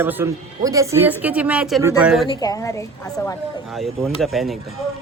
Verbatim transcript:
उद्या सीएसके ची मॅच आहे, उद्या धोनी खेळणार आहे असं वाटतं. हा, हे धोनीचा फॅन एकदम.